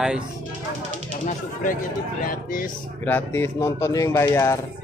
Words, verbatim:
guys. Karena subrek itu gratis. Gratis, nontonnya yang bayar.